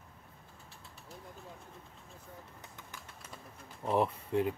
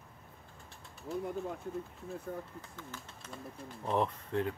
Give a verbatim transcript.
Olmadı bahçedeki kümese at gitsin ya. Ben bakarım. Aferin.